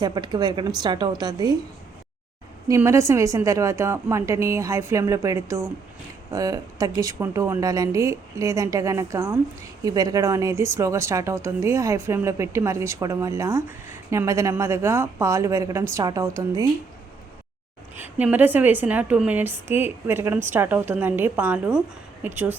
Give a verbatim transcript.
సేపటికి వేగడం స్టార్ట్ అవుతుంది. నిమ్మరసం వేసిన తర్వాత మంటని హై ఫ్లేమ్లో పెడుతూ తగ్గించుకుంటూ ఉండాలండి. లేదంటే కనుక ఈ పెరగడం అనేది స్లోగా స్టార్ట్ అవుతుంది. హై ఫ్లేమ్లో పెట్టి మరిగించుకోవడం వల్ల నెమ్మది నెమ్మదిగా పాలు పెరగడం స్టార్ట్ అవుతుంది. నిమ్మరసం వేసిన టూ మినిట్స్కి విరగడం స్టార్ట్ అవుతుందండి పాలు. మీరు చూస్